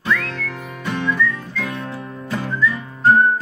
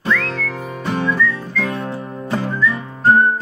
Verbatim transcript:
(no speech)